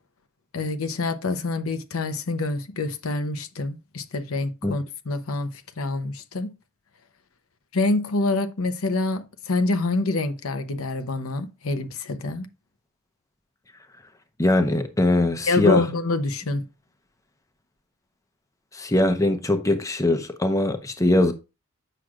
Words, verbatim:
Ee, geçen hatta sana bir iki tanesini gö- göstermiştim. İşte renk konusunda falan fikir almıştım. Renk olarak mesela sence hangi renkler gider bana elbisede? Yani e, Yaz siyah olduğunu da düşün. siyah renk çok yakışır ama işte yaz